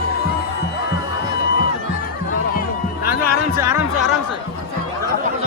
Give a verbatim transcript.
आराम से आराम से आराम से